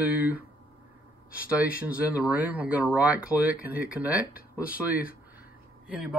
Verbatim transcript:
two stations in the room. I'm going to right click and hit connect. Let's see if anybody